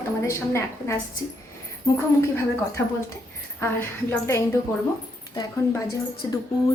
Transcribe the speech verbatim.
তোমাদের সামনে এখন আসছি মুখোমুখিভাবে কথা বলতে, আর ব্লগটা এন্ডও করবো। তো এখন বাজে হচ্ছে দুপুর